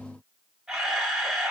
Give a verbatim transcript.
(no speech)